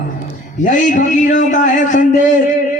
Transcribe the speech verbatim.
यही फकीरों का है संदेश।